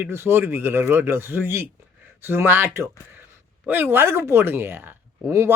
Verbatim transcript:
இது சோறு விற்கிற ரோட்டில் ஸ்விக்கி, சுமாட்டோ போய் வழக்கு போடுங்க.